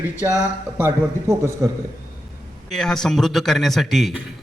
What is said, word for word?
च्या पार्टवरती फोकस करतोय. हा समृद्ध करण्यासाठी